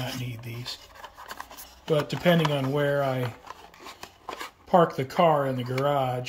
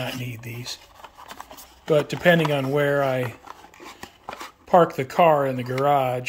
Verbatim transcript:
not need these. But depending on where I park the car in the garage,